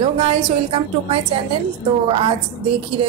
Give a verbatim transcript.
Hello guys, welcome to my channel. तो आज देख ही रहे